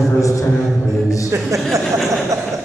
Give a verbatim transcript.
First turn, please.